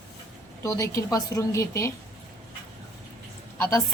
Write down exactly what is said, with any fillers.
तो देखील पसरून घेते. आता